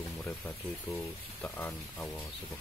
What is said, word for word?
Umure batu itu ciptaan Allah subhanahu